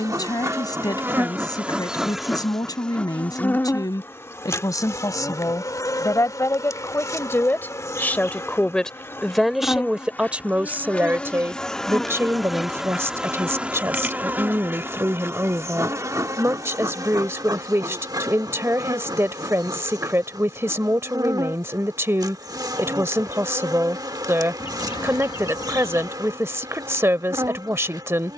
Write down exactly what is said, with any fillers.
interred his dead friend's secret with his mortal remains in the tomb. It was impossible. "Then I'd better get quick and do it," shouted Corbett, vanishing with the utmost celerity. The Chamberlain thrust at his chest and nearly threw him over. Much as Bruce would have wished to inter his dead friend's secret with his mortal remains in the tomb, it was impossible. "Sir, connected at present with the Secret Service at Washington,"